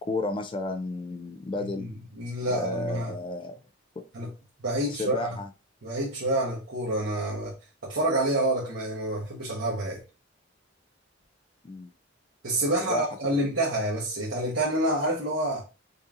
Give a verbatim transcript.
كورة مثلا، بدل لا ما آه انا بعيد شويه عن- سباحة. بعيد شويه عن الكوره. انا اتفرج عليها اه، لكن ما ما بحبش العبها يعني. مم. السباحه سباحة طيب. اتعلمتها يعني، بس اتعلمتها ان انا عارف اللي هو